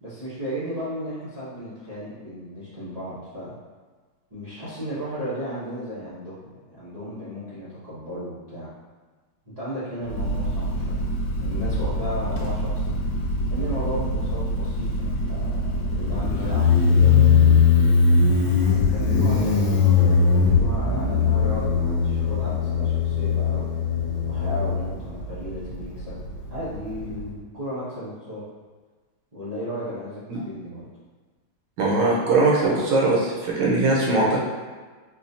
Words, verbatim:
بس مش بيعجبني برضه ان احنا ساعات بنتخانق بنشتم بعض، فمش حاسس ان الروح الرياضية عندنا زي عندهم، يعني عندهم ممكن يتقبلوا وبتاع. انت عندك هنا الموضوع صعب شوية، الناس واخداها موضوع شخصي، ان الموضوع ببساطة بسيط. اللي عندي كده عندي بيتكلموا على انها رياضة، محدش ياخدها على مسألة شخصية بقى وهيعرف نقطة فريق لازم يكسب. عادي، الكورة مكسب وخسارة. ولا ايه رأيك؟ انا عايزك تفيدني برضه. ما هو الكورة مكسب وخسارة، بس الفكرة إن في ناس معجبة.